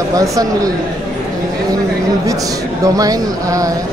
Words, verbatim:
A person will in, in which domain uh,